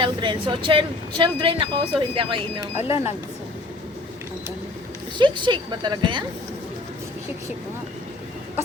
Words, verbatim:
Children. So, ch- children ako, so hindi ako inom. Ala, nag... Shake-shake ba talaga yan? Shake-shake nga.